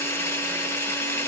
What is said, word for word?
(no speech)